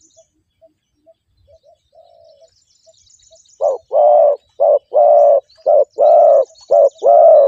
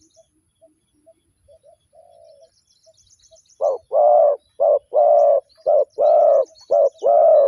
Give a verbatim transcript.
(no speech)